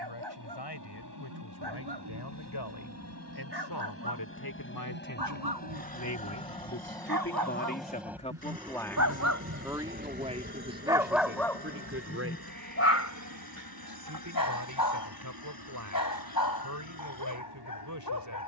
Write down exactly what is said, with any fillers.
direction as I did, which was right down the gully, and saw what had taken my attention, namely, the stooping bodies of a couple of blacks hurrying away through the bushes at a pretty good rate. Stooping bodies of a couple of blacks hurrying away through the bushes at a